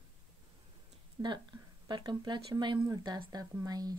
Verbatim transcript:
Da, parcă îmi place mai mult asta cu mai